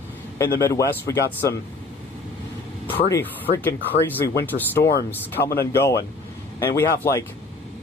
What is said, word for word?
in the Midwest, we got some pretty freaking crazy winter storms coming and going. And we have like